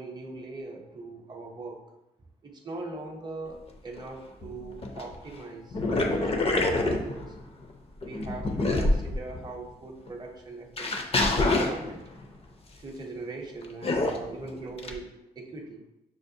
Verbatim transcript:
a new layer to our work. It's no longer enough to optimize for outputs. We have to consider how food production affects future generations and uh, even global equity.